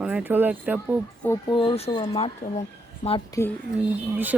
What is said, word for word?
কারণ এটা হলো একটা পৌরসভার মাঠ এবং মাঠটি বিশাল।